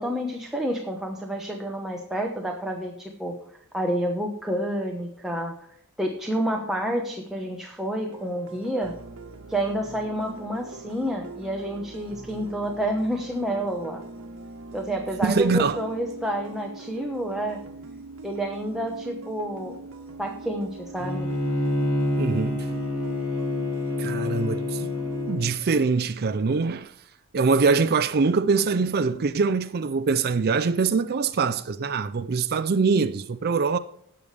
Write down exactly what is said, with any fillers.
Totalmente diferente, conforme você vai chegando mais perto, dá pra ver, tipo, areia vulcânica. Te- Tinha uma parte que a gente foi com o guia que ainda saía uma fumacinha e a gente esquentou até marshmallow lá. Então, assim, apesar do Legal. vulcão estar inativo, é, ele ainda, tipo, tá quente, sabe? Uhum. Caramba, que diferente, cara. Não... É uma viagem que eu acho que eu nunca pensaria em fazer, porque geralmente quando eu vou pensar em viagem, pensa naquelas clássicas, né? Ah, vou para os Estados Unidos, vou para a Europa.